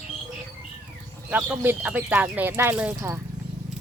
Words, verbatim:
เราก็บิดเอาไปตากแดดได้เลยค่ะ